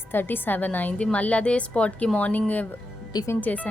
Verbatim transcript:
Thirty seven అయింది. మళ్ళీ అదే స్పాట్కి మార్నింగ్ టిఫిన్ చేశాను.